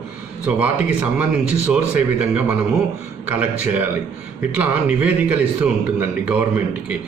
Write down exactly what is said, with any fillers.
So వాటికి సంబంధించి source ఏ విధంగా మనము కలెక్ట్ చేయాలి, ఇట్లా నివేదికలు ఇస్తూ ఉంటుందండి గవర్నమెంట్కి.